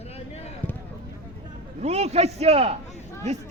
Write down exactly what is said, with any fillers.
Рухайся!